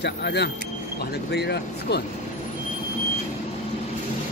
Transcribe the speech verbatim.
Aja, واحدة كبيرة سكون.